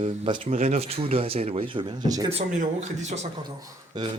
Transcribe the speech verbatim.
Euh, bah, si tu me rénoves tout, là, oui, je veux bien. quatre cent mille euros, crédit sur cinquante ans. Euh,